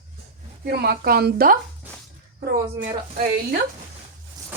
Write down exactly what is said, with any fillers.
Фирма Канда. Розмір L.